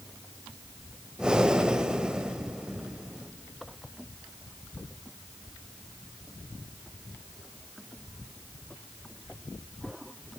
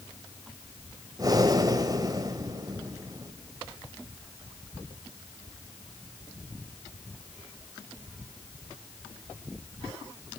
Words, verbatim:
(no speech)